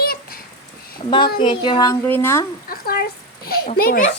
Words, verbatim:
Bakit? You're hungry na? Of course. Of course.